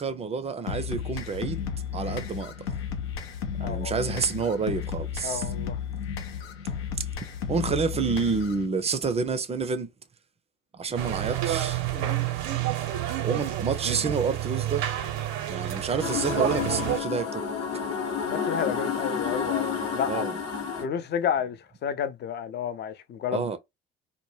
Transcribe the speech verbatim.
الموضوع ده انا عايزه يكون بعيد على قد ما اقدر، يعني مش عايز احس ان هو قريب خالص. اه والله. ونخلينا في الساتردي نايت مين ايفنت عشان ما نعيطش. ماتش سينا وارتروس ده يعني مش عارف ازاي هقولها، بس الماتش ده هيكون ماتش هيبقى جامد قوي قوي. لا اه روس رجع لشخصيه جد بقى، اللي هو معلش مجرد اه